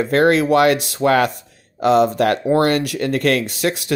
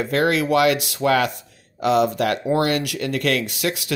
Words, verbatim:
a very wide swath of that orange indicating six to